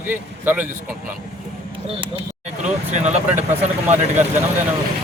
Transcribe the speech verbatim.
సెలవు తీసుకుంటున్నాను. శ్రీ నల్లపరెడ్డి ప్రసన్న కుమార్ రెడ్డి గారి జన్మదినం